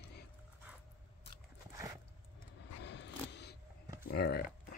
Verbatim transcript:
All right.